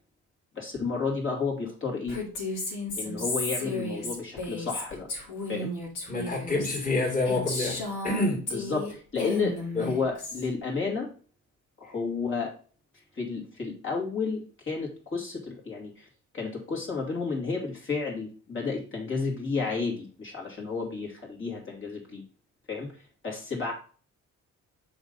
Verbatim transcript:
بس المرّة دي بقى هو بيختار إيه، Producing إن some هو يعمل serious الموضوع بشكل bass صح بقى، فاهم؟ between your ما يتحكمش tweeters. فيها زي ما هو كان It's بيعمل. shot بالضبط، deep لإن in the هو mix. للأمانة هو في ال في الأول كانت قصة ال يعني كانت القصة ما بينهم إن هي بالفعل بدأت تنجذب ليه عادي، مش علشان هو بيخلّيها تنجذب ليه، فاهم؟ بس بع